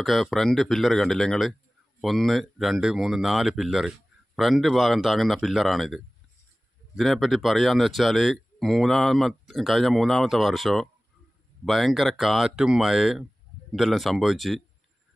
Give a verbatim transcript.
ഒക്കെ front pillar കണ്ടില്ലേ നിങ്ങൾ? ഒന്ന് രണ്ട് മൂന്ന് നാല് പില്ലർ, ഫ്രണ്ട് ഭാഗം താങ്ങുന്ന പില്ലറാണിത്. ഇതിനെപ്പറ്റി പറയാമെന്ന് വെച്ചാൽ മൂന്നാമത്തെ കഴിഞ്ഞ മൂന്നാമത്തെ വർഷം ഭയങ്കര കാറ്റും മഴയും ഇതെല്ലാം സംഭവിച്ച്